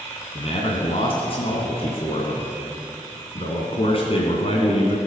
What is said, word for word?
The man had lost his novelty for them, though of course they were finally